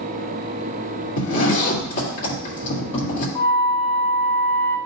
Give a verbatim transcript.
(no speech)